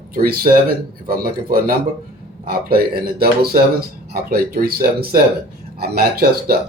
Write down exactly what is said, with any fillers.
three seven. If I'm looking for a number, I play in the double sevens. I play three seven seven. I match up stuff.